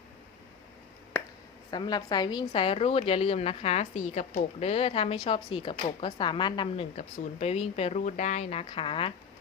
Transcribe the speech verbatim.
สำหรับสายวิ่งสายรูดอย่าลืมนะคะสี่กับหกเด้อถ้าไม่ชอบสี่กับหกก็สามารถนำหนึ่งกับศูนย์ไปวิ่งไปรูดได้นะคะ